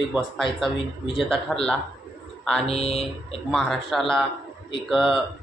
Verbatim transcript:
big boss फायचा वि विजेता ठरला आणि एक महाराष्ट्राला एक